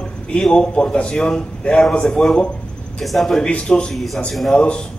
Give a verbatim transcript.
y o portación de armas de fuego que están previstos y sancionados